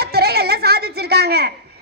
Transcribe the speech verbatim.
துறைகள்ல சாதிச்சிருக்காங்க.